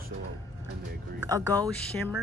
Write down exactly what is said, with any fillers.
show up and they agree. A gold shimmer.